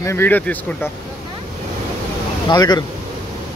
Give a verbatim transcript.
నేను వీడియో తీసుకుంటా నా దగ్గర